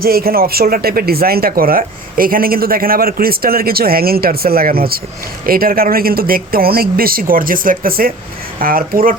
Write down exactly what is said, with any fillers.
যে এখানে off shoulder টাইপের ডিজাইনটা করা, এখানে কিন্তু দেখেন আবার ক্রিস্টালের কিছু হ্যাঙ্গিং টার্সেল লাগানো আছে। এটার কারণে কিন্তু দেখতে অনেক বেশি গর্জিয়াস লাগতেছে। আর পুরো